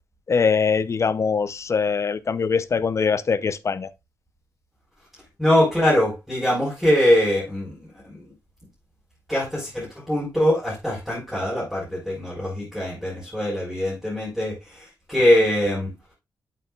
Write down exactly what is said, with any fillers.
eh, digamos, eh, el cambio que está cuando llegaste aquí a España? No, claro, digamos que, mm, que hasta cierto punto está estancada la parte tecnológica en Venezuela. Evidentemente que